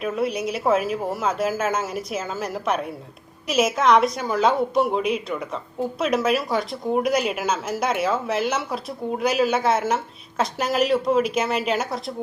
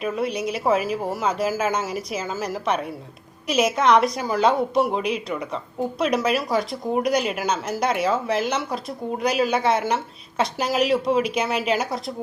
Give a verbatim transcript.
പറ്റുള്ളൂ, ഇല്ലെങ്കിൽ കുഴഞ്ഞു പോകും. അതുകൊണ്ടാണ് അങ്ങനെ ചെയ്യണം എന്ന് പറയുന്നത്. ഇതിലേക്ക് ആവശ്യമുള്ള ഉപ്പും കൂടി ഇട്ട് കൊടുക്കാം. ഉപ്പ് ഇടുമ്പോഴും കുറച്ച് കൂടുതൽ ഇടണം. എന്താ അറിയോ, വെള്ളം കുറച്ച് കൂടുതലുള്ള കാരണം കഷ്ണങ്ങളിൽ ഉപ്പ് പിടിക്കാൻ വേണ്ടിയാണ് കുറച്ച്